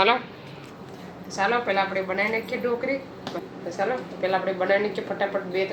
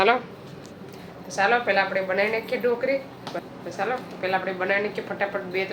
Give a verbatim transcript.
ચાલો ચાલો પહેલાં આપણે બનાવી નાખીએ ઢોકળી ચાલો પહેલાં આપણે બનાવી નાખીએ ફટાફટ બે